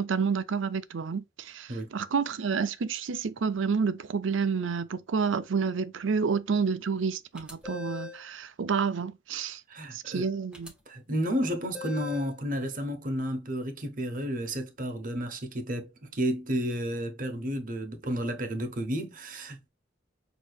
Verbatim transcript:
Totalement d'accord avec toi, hein. Oui. Par contre, heu, est-ce que tu sais c'est quoi vraiment le problème, heu, pourquoi vous n'avez plus autant de touristes par rapport, heu, auparavant? Ce qui est, Heu, non, je pense qu'on a qu'on a récemment qu'on a un peu récupéré, heu, cette part de marché qui était qui a été, heu, perdue de de pendant la période de Covid.